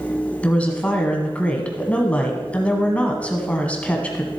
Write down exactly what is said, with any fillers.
There was a fire in the grate, but no light, and there were not, so far as Ketch could